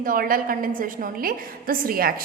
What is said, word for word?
the aldol condensation only this reaction.